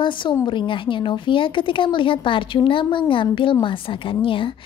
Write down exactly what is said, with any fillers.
Sumringahnya Novia ketika melihat Pak Arjuna mengambil masakannya